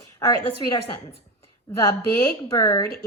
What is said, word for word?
All right, let's read our sentence. The big bird